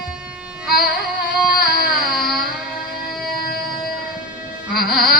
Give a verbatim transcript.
Ah